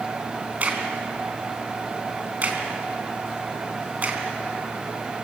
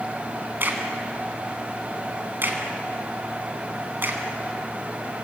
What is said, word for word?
(no speech)